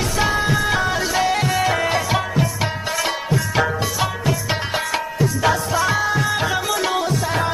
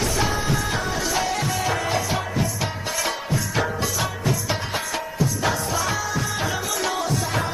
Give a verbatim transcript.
(no speech)